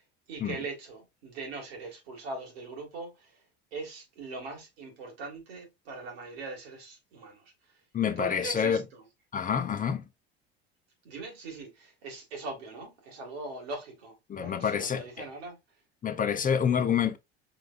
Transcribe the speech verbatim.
y que el hecho de no ser expulsados del grupo es lo más importante para la mayoría de seres humanos. Me parece... Es ajá, ajá. Dime, sí, sí, es, es obvio, ¿no? Es algo lógico. Me, me parece... Me parece un argumento...